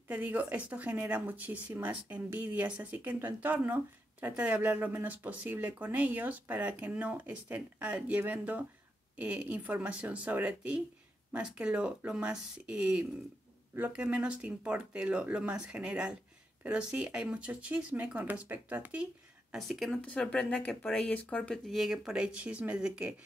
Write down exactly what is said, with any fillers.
Te digo, esto genera muchísimas envidias, así que en tu entorno trata de hablar lo menos posible con ellos para que no estén uh, llevando eh, información sobre ti, más que lo, lo más, eh, lo que menos te importe, lo, lo más general. Pero sí hay mucho chisme con respecto a ti, así que no te sorprenda que por ahí, Escorpio, te llegue por ahí chismes de que